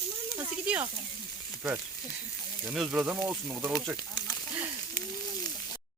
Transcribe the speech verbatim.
Nasıl gidiyor? Süper. Yanıyoruz biraz ama olsun. O kadar olacak.